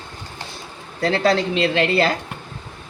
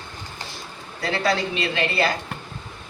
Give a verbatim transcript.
తినటానికి మీరు రెడీయా?